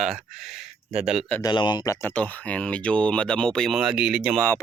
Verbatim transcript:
uh, dadal, dalawang plat na to. And medyo madamo pa yung mga gilid niya mga